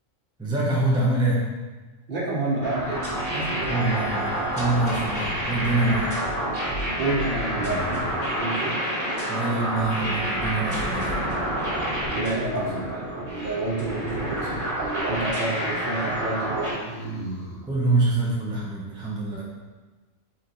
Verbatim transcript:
ازيك يا حود عامل ايه؟ ازيك يا مهند، اخبارك ايه؟ وحشني الحمد والله. لله كله زي الفل. ايه الدنيا معاك؟ كله تمام والله، كله فل. طيب دايما كده الدنيا ماشية كده. والله الحمد لله الحمد لله، برضه الدنيا كويسه الحمد لله. وانت اخبارك ايه؟ فينك من اخبارك دلوقتي؟ كله ماشي زي الفل يا حبيبي الحمد لله.